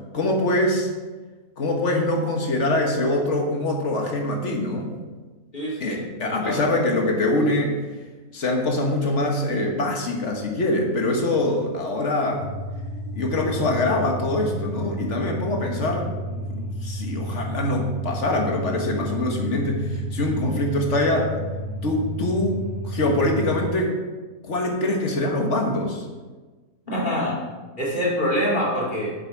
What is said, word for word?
¿Cómo pues, cómo pues no considerar a ese otro un otro ajeno a ti, ¿no? Sí, sí. Eh, a pesar de que lo que te une sean cosas mucho más eh, básicas, si quieres, pero eso ahora, yo creo que eso agrava todo esto, ¿no? Y también me pongo a pensar, si ojalá no pasara, pero parece más o menos inminente, si un conflicto estalla, tú, tú geopolíticamente, ¿cuáles crees que serían los bandos? Ese es el problema, porque